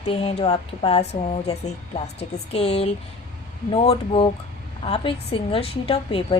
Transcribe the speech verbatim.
हैं जो आपके पास हों, जैसे प्लास्टिक स्केल, नोटबुक। आप एक सिंगल शीट ऑफ पेपर